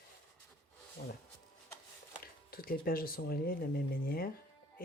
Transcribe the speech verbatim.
Voilà. Toutes les pages sont reliées de la même manière.